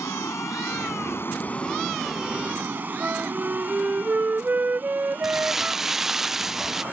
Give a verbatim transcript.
(no speech)